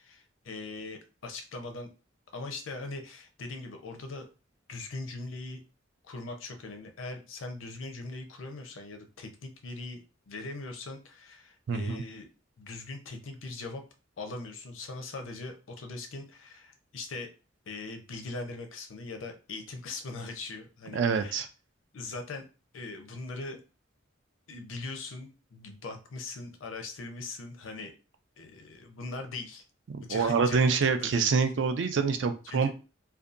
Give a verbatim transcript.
e, açıklamadan. Ama işte hani dediğim gibi ortada düzgün cümleyi kurmak çok önemli. Eğer sen düzgün cümleyi kuramıyorsan ya da teknik veriyi veremiyorsan Hı e, hı. düzgün teknik bir cevap alamıyorsun. Sana sadece Autodesk'in işte e, bilgilendirme kısmını ya da eğitim kısmını açıyor. Hani Evet. zaten e, bunları e, biliyorsun, bakmışsın, araştırmışsın. Hani e, bunlar değil. Bu O aradığın şey Cevaplarda değil. kesinlikle o değil. Zaten işte o Çünkü prompt